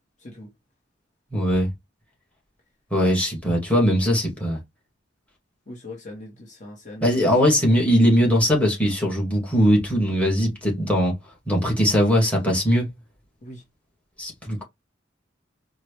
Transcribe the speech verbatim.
c'est tout. Ouais, ouais, je sais pas, tu vois, même ça, c'est pas. Oui, c'est vrai que c'est ané- c'est un- c'est Vas-y, en vrai, anecdotique. c'est mieux, il est mieux dans ça parce qu'il surjoue beaucoup et tout, donc vas-y, peut-être dans, dans prêter sa voix, ça passe mieux. Oui. C'est plus